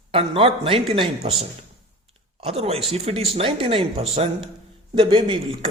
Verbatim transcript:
and not ninety-nine percent. Otherwise, if it is ninety-nine percent, the baby will cry.